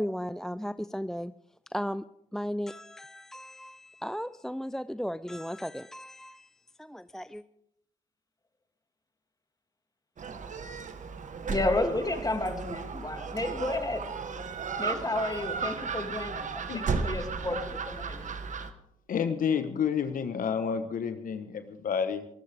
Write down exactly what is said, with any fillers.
Everyone, um, happy Sunday. Um, my name. Oh, someone's at the door. Give me one second. Someone's at your. Yeah, well, we can come back to next one. Nate, go ahead. Nate, how are you? Thank you for joining us. Thank you for your support. Indeed. Good evening, Alma. Good evening, everybody.